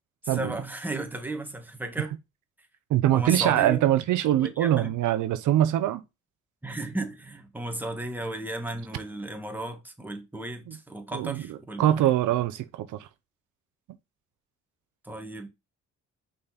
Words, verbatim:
طب سبعة ايوه، طب ايه مثلا فاكر؟ انت ما هما قلتليش ع- انت ما السعودية قلتليش قول... قولهم واليمن. يعني، بس هم سبعة. هما السعودية واليمن والإمارات والكويت وقطر والبحرين. قطر، اه نسيت قطر. طيب